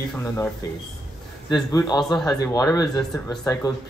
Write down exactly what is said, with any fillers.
from the North Face. This boot also has a water-resistant recycled